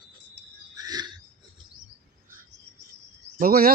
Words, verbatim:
बघून या